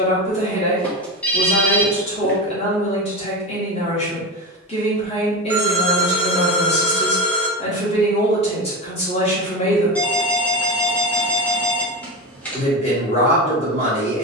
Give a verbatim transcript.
with a headache, was unable to talk and unwilling to take any nourishment, giving pain every moment to the mother and sisters, and forbidding all attempts at consolation from either. We had been robbed of the money